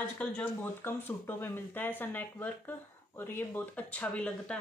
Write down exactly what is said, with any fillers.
आजकल जो बहुत कम सूटों पे मिलता है ऐसा नेक वर्क, और ये बहुत अच्छा भी लगता है।